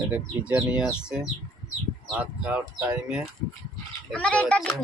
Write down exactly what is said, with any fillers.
এটা পিজ্জা নিয়ে আসছে ভাত খাওয়ার টাইমে। দেখতে পাচ্ছেন